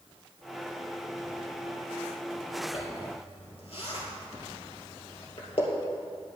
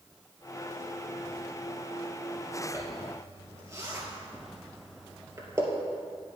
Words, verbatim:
(no speech)